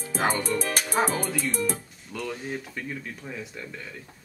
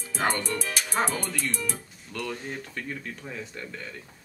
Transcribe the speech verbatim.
I was a, how old are you, little head, for you to be playing stepdaddy?